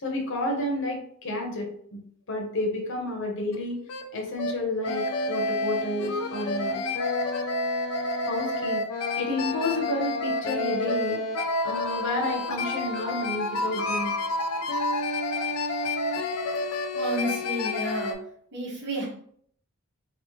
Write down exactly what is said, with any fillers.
So we call them like gadget, but they become our daily essential like water bottles or uh, house keys. It impossible picture a day uh, where I function normally without them. Honestly, yeah. If we